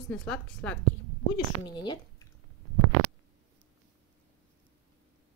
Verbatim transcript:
Сладкий-сладкий. Будешь у меня, нет?